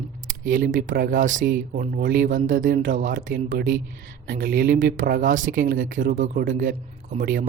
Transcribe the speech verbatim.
எழும்பி பிரகாசி, உன் ஒளி வந்தது என்ற வார்த்தையின்படி நாங்கள் எழும்பி பிரகாசிக்க எங்களுக்கு கிருபை கொடுங்க. உம்முடைய